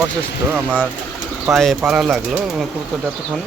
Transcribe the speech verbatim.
অসুস্থ, আমার পায়ে পাড়া লাগলো, কুকুরটা তখন